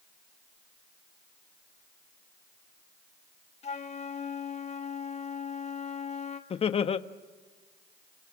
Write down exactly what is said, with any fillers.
(no speech)